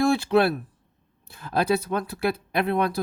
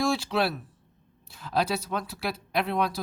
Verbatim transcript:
huge grin. I just want to get everyone to